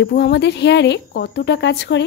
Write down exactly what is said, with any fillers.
লেবু আমাদের হেয়ারে কতটা কাজ করে